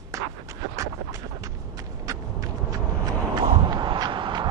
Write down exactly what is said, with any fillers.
(no speech)